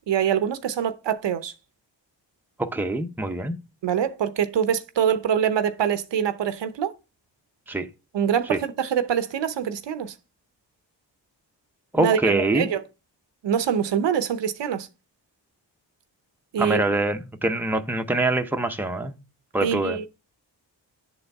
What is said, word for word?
y hay algunos que son ateos, Ok, muy bien. ¿vale? Porque tú ves todo el problema de Palestina, por ejemplo, Sí, un gran sí. porcentaje de Palestina son cristianos. Ok. Nadie habla de ello. No son musulmanes, son cristianos. Ah, mira, Y, que, que no, no tenía la información, ¿eh? Porque tú ves. y